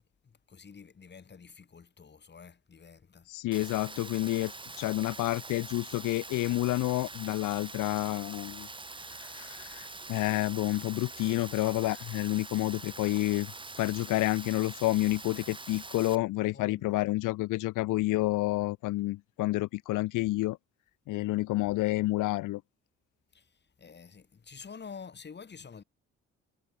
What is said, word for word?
così div- diventa difficoltoso, eh, diventa. Sì, esatto, quindi cioè, da una parte è giusto che emulano, dall'altra è boh, un po' bruttino, però vabbè, è l'unico modo per poi far giocare anche, non lo so, mio nipote che è piccolo, vorrei fargli provare un gioco che giocavo io quan- quando ero piccolo anche io, e l'unico modo è emularlo. Eh, sì. Ci sono, se vuoi ci sono